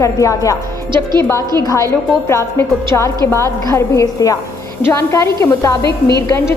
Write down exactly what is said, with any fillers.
कर दिया गया, जबकि बाकी घायलों को प्राथमिक उपचार के बाद घर भेज दिया। जानकारी के मुताबिक मीरगंज